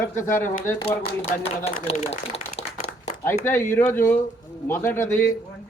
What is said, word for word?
ఒక్కసారి హృదయపూర్వకమైన ధన్యవాదాలు తెలియజేస్తాను. అయితే ఈరోజు మొదటిది